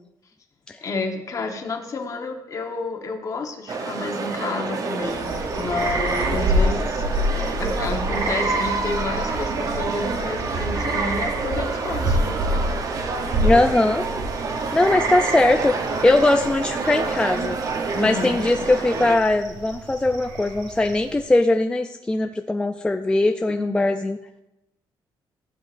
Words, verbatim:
É, cara, final de semana eu, eu, eu gosto de ficar mais em casa também. Mas, às vezes, acontece de ter várias coisas pra fazer, Aham. Não, mas tá certo. Eu gosto muito de ficar em casa. Mas tem dias que eu fico, ah, vamos fazer alguma coisa, vamos sair, nem que seja ali na esquina pra tomar um sorvete ou ir num barzinho.